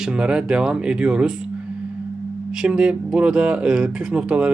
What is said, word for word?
devam ediyoruz. Şimdi burada e, püf noktaları